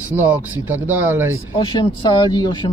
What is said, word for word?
Snox i tak dalej. osiem cali, osiem